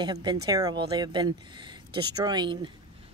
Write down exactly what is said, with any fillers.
They have been terrible. They have been destroying